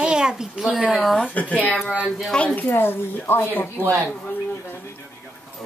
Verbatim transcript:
Hey, Abby girl. Look at the camera and Dylan. Hi, girlie. Oh, the boy.